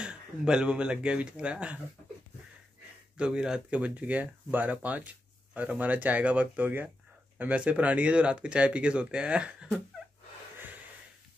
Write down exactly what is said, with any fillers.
Bulb में लग गया बेचारा। तो भी रात के बज चुके हैं बारह पाँच और हमारा चाय का वक्त हो गया। हम ऐसे प्राणी है जो रात को चाय पी के सोते हैं।